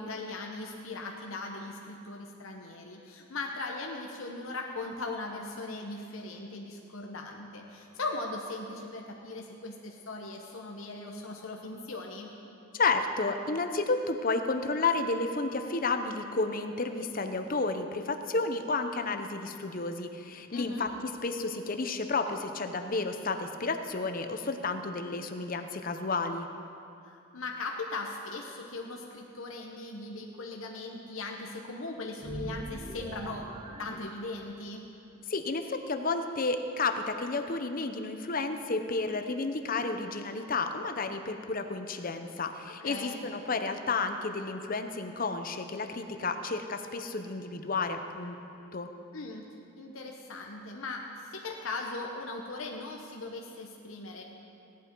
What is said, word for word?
italiani ispirati da degli scrittori stranieri, ma tra gli amici ognuno racconta una versione differente e discordante. C'è un modo semplice per capire se queste storie sono vere o sono solo finzioni? Certo, innanzitutto puoi controllare delle fonti affidabili come interviste agli autori, prefazioni o anche analisi di studiosi. Lì infatti Mhm. spesso si chiarisce proprio se c'è davvero stata ispirazione o soltanto delle somiglianze casuali. Ma capita spesso che uno scrittore neghi dei collegamenti anche se comunque le somiglianze sembrano tanto evidenti? Sì, in effetti a volte capita che gli autori neghino influenze per rivendicare originalità o magari per pura coincidenza. Ok. Esistono poi in realtà anche delle influenze inconsce che la critica cerca spesso di individuare, appunto. Mm, interessante, ma se per caso un autore non si dovesse esprimere